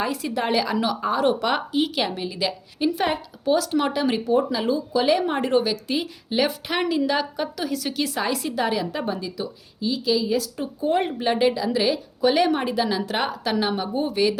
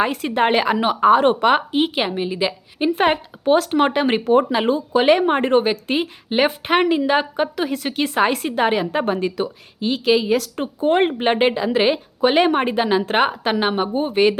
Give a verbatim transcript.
ಸಾಯಿಸಿದ್ದಾಳೆ ಅನ್ನೋ ಆರೋಪ ಈಕೆಯ ಮೇಲಿದೆ. ಇನ್ಫ್ಯಾಕ್ಟ್ ಪೋಸ್ಟ್ ಮಾರ್ಟಮ್ ರಿಪೋರ್ಟ್ನಲ್ಲೂ ಕೊಲೆ ಮಾಡಿರೋ ವ್ಯಕ್ತಿ ಲೆಫ್ಟ್ ಹ್ಯಾಂಡ್ನಿಂದ ಕತ್ತು ಹಿಸುಕಿ ಸಾಯಿಸಿದ್ದಾರೆ ಅಂತ ಬಂದಿತ್ತು. ಈಕೆ ಎಷ್ಟು ಕೋಲ್ಡ್ ಬ್ಲಡೆಡ್ ಅಂದರೆ ಕೊಲೆ ಮಾಡಿದ ನಂತರ ತನ್ನ ಮಗು ವೇದ